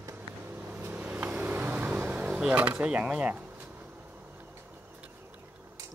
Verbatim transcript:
Bây giờ mình sẽ dặn nó nha.